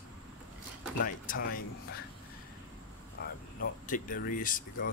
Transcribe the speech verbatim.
night time. I will not take the risk because